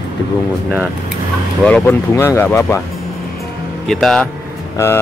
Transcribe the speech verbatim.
dibungkus. Nah, walaupun bunga nggak apa-apa, kita uh,